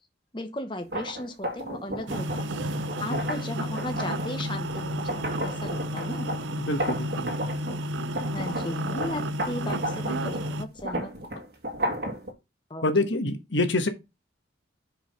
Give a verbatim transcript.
बिल्कुल वाइब्रेशंस होते हैं, वो अलग ही होते हैं। आपको जब वहाँ जाते ही शांति मिल जाती है, ऐसा लगता है ना? बिल्कुल, बिल्कुल, बिल्कुल। हाँ जी, नहीं आपकी बात से मैं बहुत सहमत हूँ और देखिए य ये चीज़ें